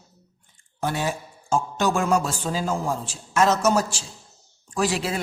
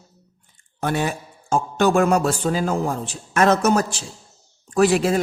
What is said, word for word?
અને ઓક્ટોબરમાં બસો ને નવ્વાણું છે. આ રકમ જ છે, કોઈ જગ્યાએ